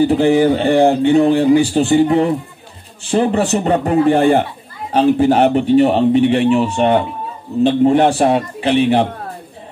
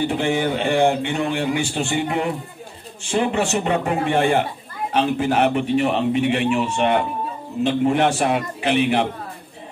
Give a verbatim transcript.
Dito kay uh, Ginoong Ernesto Silvio, sobra-sobra pong biyaya ang pinaabot niyo, ang binigay niyo sa nagmula sa Kalingap.